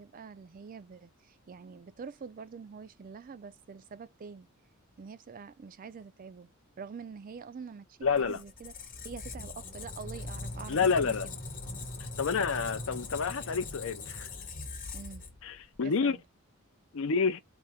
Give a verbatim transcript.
بتبقى اللي هي ب... يعني بترفض برضو ان هو يشيلها، بس لسبب تاني، ان هي بتبقى مش عايزه تتعبه، رغم ان هي اصلا لما تشيل لا لا حاجه لا زي كده هي هتتعب اكتر. لا الله اعرف اعرف لا لا لا اعمل لا كده. طب انا طب طب انا هسألك سؤال. امم اسال. ليه ليه